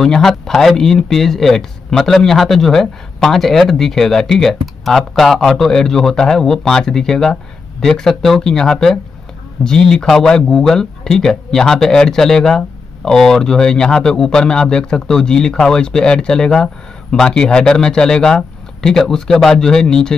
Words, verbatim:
तो यहाँ फाइव इन page ads, मतलब यहाँ पे जो है पांच ऐड दिखेगा, ठीक है। आपका ऑटो ऐड जो होता है वो पांच दिखेगा। देख सकते हो कि यहाँ पे जी लिखा हुआ है गूगल, ठीक है, यहाँ पे ऐड चलेगा। और जो है यहाँ पे ऊपर में आप देख सकते हो जी लिखा हुआ है, इस पे ऐड चलेगा, बाकी हेडर में चलेगा, ठीक है। उसके बाद जो है नीचे